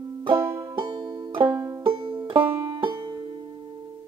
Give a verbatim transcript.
(no speech)